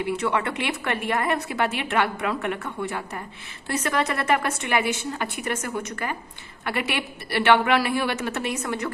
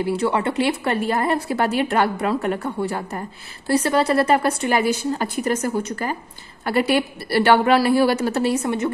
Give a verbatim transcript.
जो ऑटोक्लेव कर दिया है उसके बाद ये डार्क ब्राउन कलर का हो जाता है। तो इससे पता चल जाता है आपका स्टेरिलाइजेशन अच्छी तरह से हो चुका है। अगर टेप डार्क ब्राउन नहीं होगा तो मतलब नहीं समझो